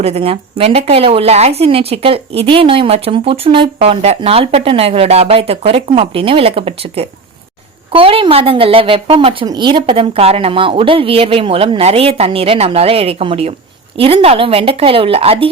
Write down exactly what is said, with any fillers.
கூறுதுங்க. வெண்டைக்காயில உள்ள ஆக்சினேச்சிக்கல் இதய நோய் மற்றும் புற்றுநோய் போன்ற நாள்பட்ட நோய்களோட அபாயத்தை குறைக்கும் அப்படின்னு விளக்கப்பட்டிருக்கு. கோடை மாதங்கள்ல வெப்பம் மற்றும் ஈரப்பதம் காரணமா உடல் வியர்வை மூலம் நிறைய தண்ணீரை நம்மளால இழக்க முடியும். இருந்தாலும் வெண்டைக்காயில உள்ள அதிக